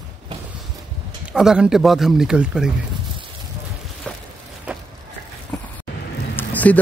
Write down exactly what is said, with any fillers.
आधा घंटे बाद हम निकल पड़ेंगे।